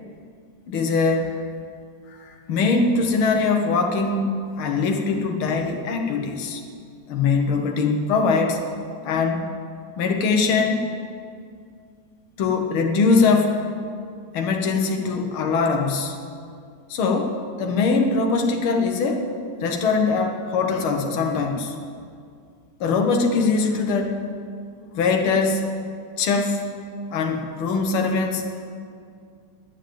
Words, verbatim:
It is a main to scenario of walking and lifting to daily activities. The main property provides and medication to reduce of emergency to alarms. So the main robustical is a restaurant and hotels also sometimes. The robustic is used to the waiters, chef and room servants